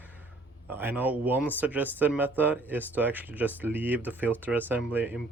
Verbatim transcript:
I know one suggested method is to actually just leave the filter assembly in